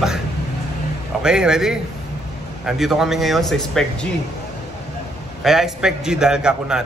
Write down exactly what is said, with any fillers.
Okay, ready? Andito kami ngayon sa Spec G. Kaya Spec G dahil kako natin